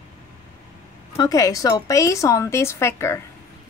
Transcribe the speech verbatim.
Okay, so based on this figure,